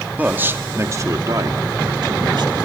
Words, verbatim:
Plus, next to a dike.